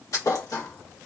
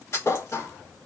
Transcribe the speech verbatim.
(no speech)